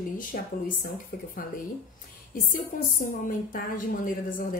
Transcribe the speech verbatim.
lixo, a poluição, que foi que eu falei. E se o consumo aumentar de maneira desordenada,